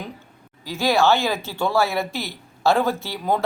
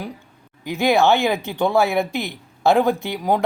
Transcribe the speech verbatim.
இதே ஆயிரத்தி தொள்ளாயிரத்தி அறுபத்தி மூன்று